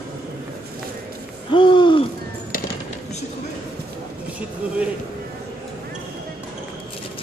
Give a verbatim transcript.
Oh, j'ai trouvé. J'ai trouvé.